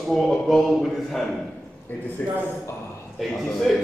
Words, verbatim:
score a goal with his hand. eighty-six. eighty-six.